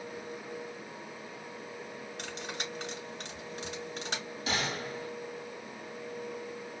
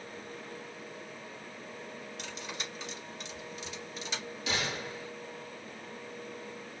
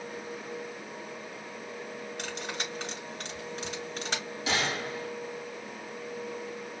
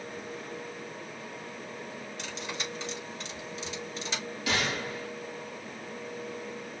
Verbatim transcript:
(no speech)